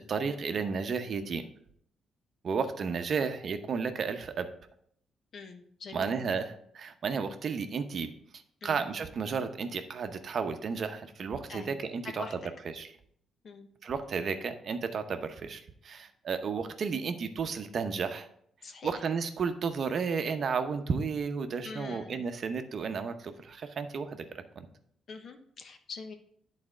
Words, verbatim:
الطريق إلى النجاح يتيم، ووقت النجاح يكون لك ألف أب. إمم، جميل. معناها معناها وقت اللي أنتِ اهم. قاع شُفت مجرّد أنتِ قاعد تحاول تنجح، في الوقت آه، هذاك أنتِ معاك تعتبر وحدك. فاشل. إمم، في الوقت هذاك أنت تعتبر فاشل. آآ وقت اللي أنتِ توصل تنجح، وقتها صحيح. الناس الكل تظهر إيه أنا عاونت وإيه وأدري شنو إمم، وأنا ساندت وأنا عملت له، في الحقيقة أنتِ وحدك راك كنت. اهم، جميل.